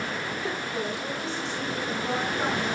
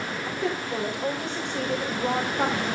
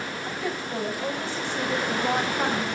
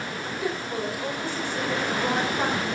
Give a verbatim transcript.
Of course, all this is a broad funding